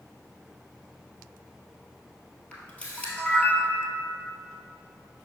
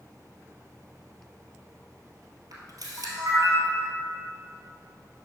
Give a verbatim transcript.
(no speech)